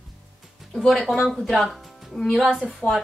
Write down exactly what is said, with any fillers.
Vă recomand cu drag. Miroase foarte